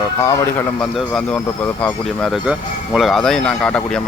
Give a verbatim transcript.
காவடிகளும் வந்து வந்து கொண்டிருப்பதை பார்க்கக்கூடிய மாதிரி இருக்குது. உங்களுக்கு அதையும் நான் காட்டக்கூடிய